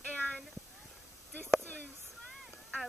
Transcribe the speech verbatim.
and this is